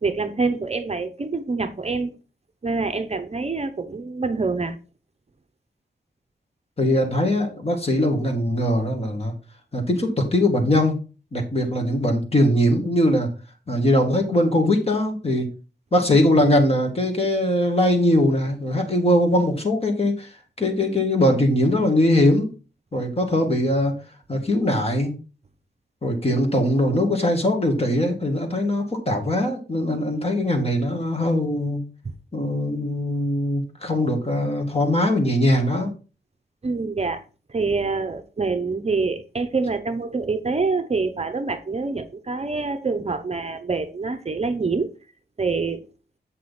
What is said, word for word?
việc làm thêm của em lại kiếm thêm thu nhập của em, nên là em cảm thấy cũng bình thường à. Thì thấy bác sĩ là một ngành nghề đó là, là, là tiếp xúc trực tiếp với bệnh nhân, đặc biệt là những bệnh truyền nhiễm như là à, gì đầu thấy của bên Covid đó, thì bác sĩ cũng là ngành cái cái lây nhiều nè, rồi hát i vê vân vân, một số cái cái cái cái cái, cái bệnh truyền nhiễm rất là nguy hiểm, rồi có thể bị uh, khiếu nại, rồi kiện tụng, rồi nếu có sai sót điều trị đấy thì nó thấy nó phức tạp quá, nên anh, anh thấy cái ngành này nó hơi uh, không được uh, thoải mái và nhẹ nhàng đó. Ừ, dạ thì bệnh thì em khi mà trong môi trường y tế thì phải đối mặt với những cái trường hợp mà bệnh nó sẽ lây nhiễm, thì